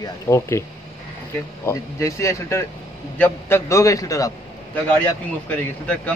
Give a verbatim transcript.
Okay okay जैसे ये cylinder जब तक दोगे सिलेंडर आप तो गाड़ी आपकी मूव करेगी। सिलेंडर कम